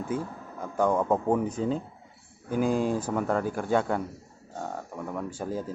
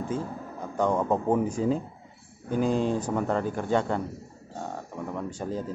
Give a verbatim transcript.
atau apapun di sini, ini sementara dikerjakan. Nah, teman-teman bisa lihat ini.